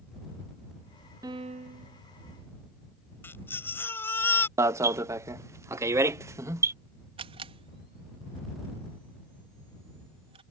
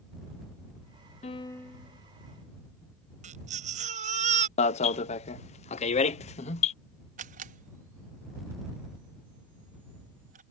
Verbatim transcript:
Uh, it's all back here. Okay, you ready? Mm-hmm.